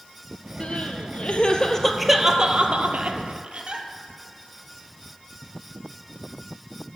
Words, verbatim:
Oh, God.